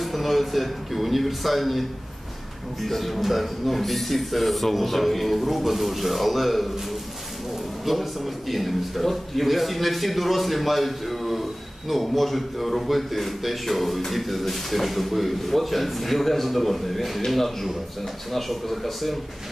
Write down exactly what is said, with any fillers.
становиться такі універсальні, ну, скажімо так, ну, бійці це може грубо дуже, але ну, дуже самостійними, скажімо. Не всі, не всі дорослі мають, ну, можуть робити те, що діти за чотири доби вчаться. Євген Задорожний, він, він наш Джура, це, це нашого козака син.